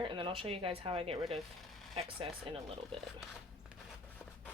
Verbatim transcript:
and then I'll show you guys how I get rid of excess in a little bit.